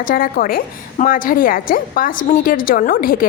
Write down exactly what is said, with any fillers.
নাড়াচাড়া করে মাঝারি আঁচে পাঁচ মিনিটের জন্য ঢেকে